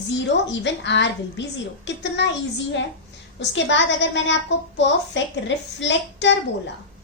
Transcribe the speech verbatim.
Zero, even are will be zero. कितना easy है। उसके बाद अगर मैंने आपको परफेक्ट रिफ्लेक्टर बोला,